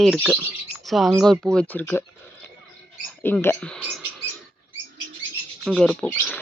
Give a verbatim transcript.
இருக்குது. ஸோ அங்கே ஒரு பூ வச்சுருக்கு, இங்கே இங்கே ஒரு பூ.